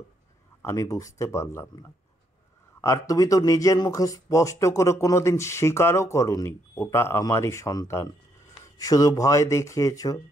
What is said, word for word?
আমি বুঝতে পারলাম না। আর তুমি তো নিজের মুখে স্পষ্ট করে কোনো দিন স্বীকারও করনি ওটা আমারই সন্তান, শুধু ভয় দেখিয়েছ।